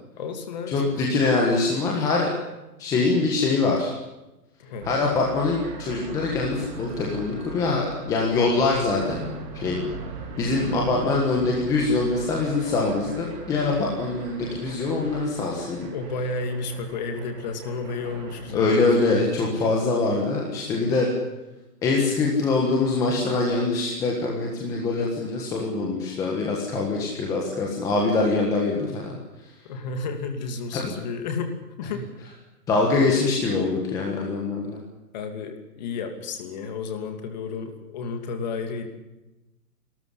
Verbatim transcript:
Olsun, evet. Çok dikine yerleşim var. Her şeyin bir şeyi var. Her apartmanın çocukları kendi futbol takımını kuruyor. Yani yollar zaten şey. Bizim apartmanın önündeki düz yol mesela bizim sahamızda. Diğer apartmanın önündeki düz yol onların sahası. O bayağı iyiymiş bak, o ev deplasmanı olayı olmuş. Öyle öyle çok fazla vardı. İşte bir de en sıkıntılı olduğumuz maçta yanlışlıkla kavga ettiğimde gol atınca sorun olmuştu. Biraz kavga çıkıyordu az kalsın. Abiler geldi ayırdı falan. Lüzumsuz bir... Dalga geçmiş gibi olduk yani adamlarla. Abi iyi yapmışsın ya. O zaman tabii onun, onun tadı ayrıydı.